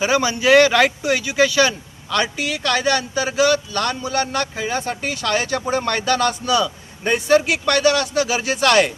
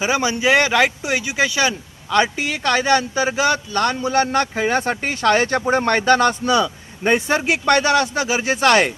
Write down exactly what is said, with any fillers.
खरं म्हणजे right to education R T E कायद्याअंतर्गत लहान मुलांना खेळण्यासाठी शाळेच्या पुढे मैदान असणं, नैसर्गिक मैदान असणं गरजेचं आहे।